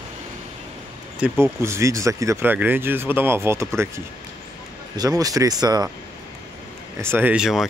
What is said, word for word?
Tem poucos vídeos aqui da Praia Grande, eu vou dar uma volta por aqui. Eu já mostrei essa, essa região aqui.